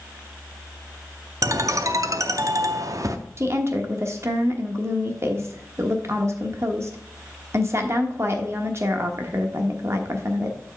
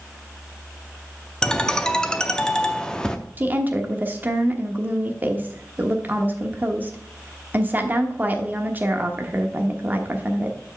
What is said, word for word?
She entered with a stern and gloomy face that looked almost composed, and sat down quietly on the chair offered her by Nikolai Parfenovitch.